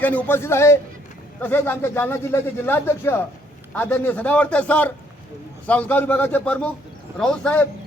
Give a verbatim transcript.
यांनी उपस्थित आहे। तसेच आमच्या जालना जिल्ह्याचे जिल्हाध्यक्ष आदरणीय सदावर्ते सर, संस्कार विभागाचे प्रमुख राऊत साहेब,